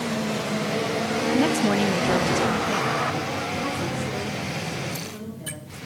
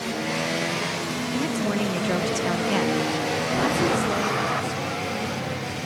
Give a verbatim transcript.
The next morning they drove to Tonkin. Lots of